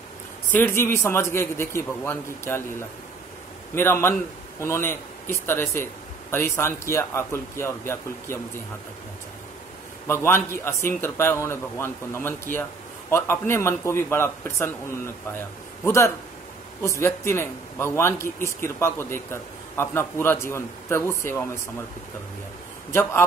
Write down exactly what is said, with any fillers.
सेठ जी भी समझ गए कि देखिए भगवान की क्या लीला है, मेरा मन उन्होंने किस तरह से परेशान किया, आकुल किया और व्याकुल किया, मुझे यहाँ तक पहुँचाया। भगवान की असीम कृपा है, उन्होंने भगवान को नमन किया और अपने मन को भी बड़ा प्रसन्न उन्होंने पाया। उधर उस व्यक्ति ने भगवान की इस कृपा को देखकर अपना पूरा जीवन प्रभु सेवा में समर्पित कर दिया। जब आप